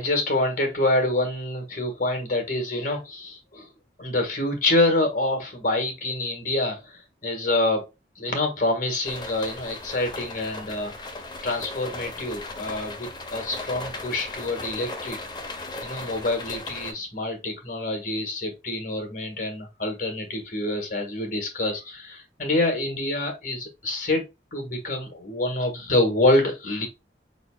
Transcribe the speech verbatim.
Just wanted to add one few point, that is, you know, the future of bike in India is uh, you know promising, uh, you know exciting and uh, transformative, uh, with a strong push toward electric, you know mobility, smart technologies, safety environment, and alternative fuels, as we discussed. And yeah, India is set to become one of the world